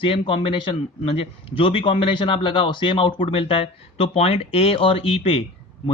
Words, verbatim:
Same combination म्हणजे जो भी कॉम्बिनेशन आप लगाओ सेम आउटपुट मिलता है। तो पॉइंट ए और ई पे